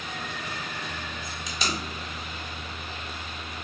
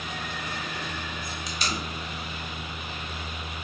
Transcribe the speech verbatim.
(no speech)